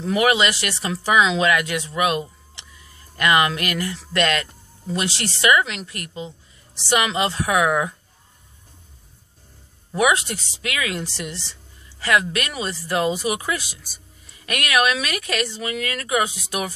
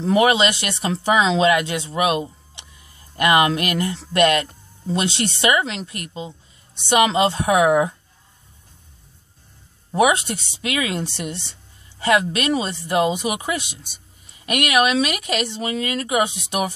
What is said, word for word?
more or less just confirm what I just wrote, um, in that when she's serving people, some of her worst experiences have been with those who are Christians. And, you know, in many cases, when you're in the grocery store,